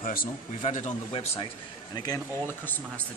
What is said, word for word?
personal. We've added on the website, and again, all the customer has to